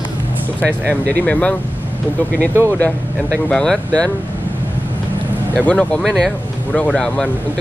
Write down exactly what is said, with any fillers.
untuk size M. Jadi memang untuk ini tuh udah enteng banget dan ya gue no comment ya, udah udah aman. Untuk